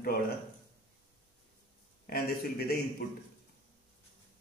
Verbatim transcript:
controller, and this will be the input.